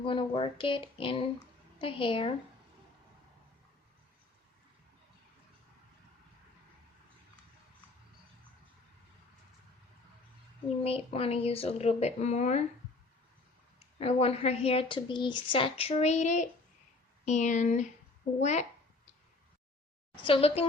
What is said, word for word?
I'm going to work it in the hair. You may want to use a little bit more. I want her hair to be saturated and wet. So looking